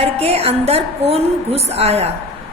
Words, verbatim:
घर के अंदर कौन घुस आया?